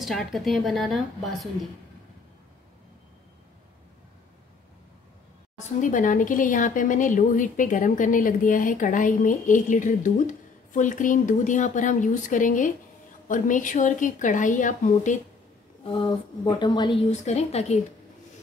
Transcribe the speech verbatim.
Start करते हैं बनाना बासुंदी। बासुंदी बनाने के लिए यहाँ पे मैंने लो हीट पे गरम करने लग दिया है कढ़ाई में एक लीटर दूध। फुल क्रीम दूध यहाँ पर हम यूज़ करेंगे और मेक श्योर कि कढ़ाई आप मोटे बॉटम वाली यूज़ करें ताकि